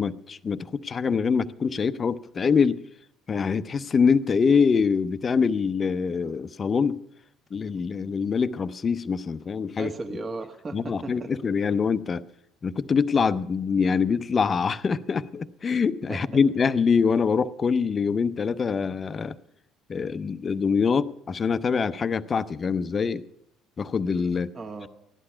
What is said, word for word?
ما تش- ما تاخدش حاجه من غير ما تكون شايفها وبتتعمل. فيعني تحس ان انت ايه بتعمل آه، صالون لل- للملك رمسيس مثلا، فاهم حاجه كده. مثلي اه. اه حاجه اخر يعني اللي هو انت، انا كنت بيطلع يعني بيطلع عين اهلي وانا بروح كل يومين ثلاثه دمياط عشان اتابع الحاجه بتاعتي، فاهم ازاي؟ باخد ال... اه